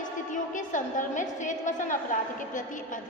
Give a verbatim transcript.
स्थितियों के संदर्भ में श्वेत वसन अपराध के प्रति